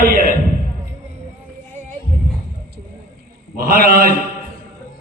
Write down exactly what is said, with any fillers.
महाराज